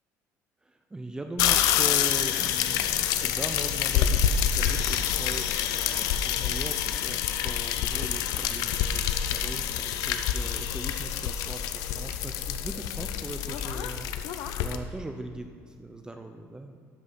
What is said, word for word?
Я думаю, что всегда можно обратиться к специалисту, если человек осознает, э, что у него есть проблемы с здоровьем, то есть э, в зависимости от фактов. Потому что избыток фастфуда это же э, тоже вредит здоровью, да?